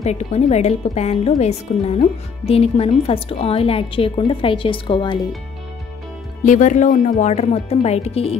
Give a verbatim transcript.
పెట్టుకొని వెడల్పు ప్యాన్లో వేసుకున్నాను. దీనికి మనం ఫస్ట్ ఆయిల్ యాడ్ చేయకుండా ఫ్రై చేసుకోవాలి. లివర్లో ఉన్న వాటర్ మొత్తం బయటికి ఈ